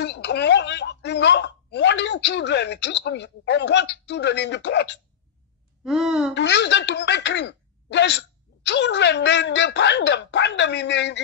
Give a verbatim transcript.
you know, modern children, unborn children in the pot. Mm. To use them to make cream. There's children, they, they pan them, pan them in a